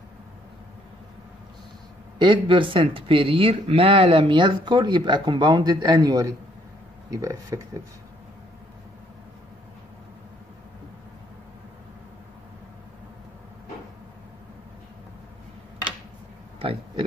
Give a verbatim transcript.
eight percent per year ما لم يذكر يبقى compounded annually يبقى effective. طيب